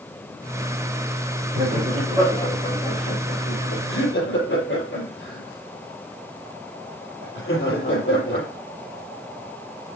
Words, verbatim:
(no speech)